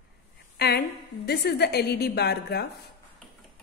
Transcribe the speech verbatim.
And this is the L E D bar graph.